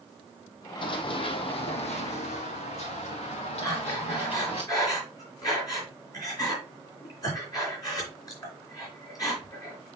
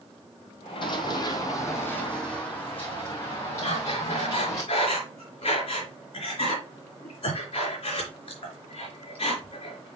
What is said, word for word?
(no speech)